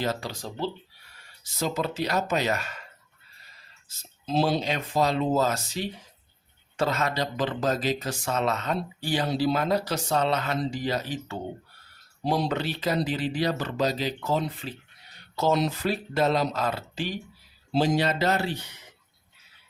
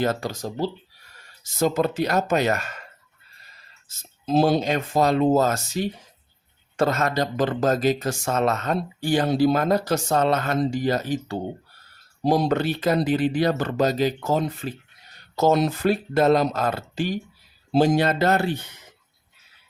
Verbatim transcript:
tersebut seperti apa ya? Mengevaluasi terhadap berbagai kesalahan yang dimana kesalahan dia itu memberikan diri dia berbagai konflik. Konflik dalam arti menyadari